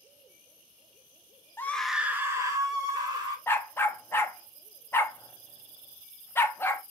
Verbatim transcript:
(no speech)